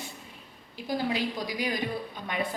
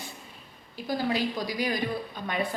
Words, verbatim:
ഇപ്പോൾ നമ്മുടെ ഈ പൊതുവേ ഒരു മഴ